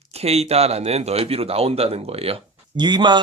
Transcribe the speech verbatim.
K다라는 넓이로 나온다는 거예요. 이 말